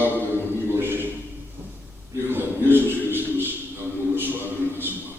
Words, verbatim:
możliwość. Niech Pan Jezus Chrystus nam błogosławi nas.